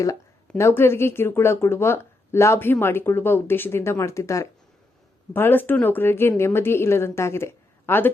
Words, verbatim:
ಇಲ್ಲ. ನೌಕರರಿಗೆ ಕಿರುಕುಳ ಕೊಡುವ, ಲಾಭಿ ಮಾಡಿಕೊಳ್ಳುವ ಉದ್ದೇಶದಿಂದ ಮಾಡುತ್ತಿದ್ದಾರೆ. ಬಹಳಷ್ಟು ನೌಕರರಿಗೆ ನೆಮ್ಮದಿ ಇಲ್ಲದಂತಾಗಿದೆ. ಆದ